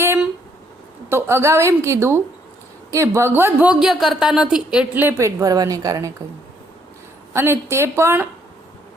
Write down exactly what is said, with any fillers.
કેમ? તો અગાઉ એમ કીધું કે ભગવત ભોગ્ય કરતા નથી એટલે પેટ ભરવાને કારણે કહ્યું, અને તે પણ